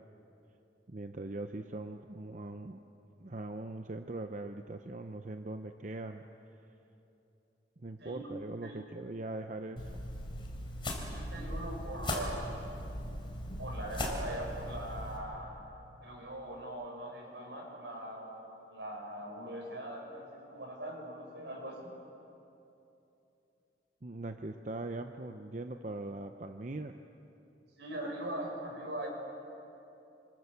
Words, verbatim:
mientras yo asisto a un, a un, a un centro de rehabilitación, no sé en dónde quedan, no importa, yo lo que quiero ya dejar esto. Seguro por, por la, por la, creo yo, no, no sé si estoy mal, por la, la Universidad Francisco Morazán, no sé, algo así. La que está ya por yendo para la Palmira. Sí, arriba, arriba hay